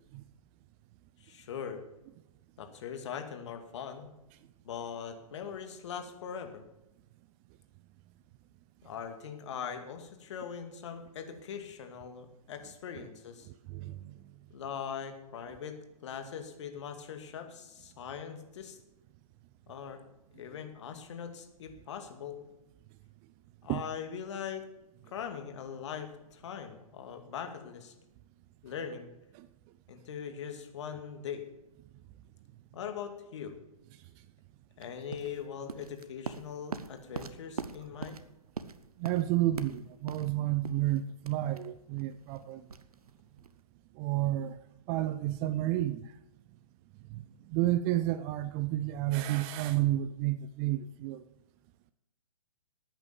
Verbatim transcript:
Sure, luxury items are fun, but memories last forever. I think I also throw in some educational experiences, like private classes with master chefs, scientists, or even astronauts if possible. I will like cramming a lifetime of bucket list learning into just one day. What about you? Any wild educational adventures in mind? Absolutely. I've always wanted to learn to fly a plane properly or pilot a submarine. Doing things that are completely out of reach normally would make the day feel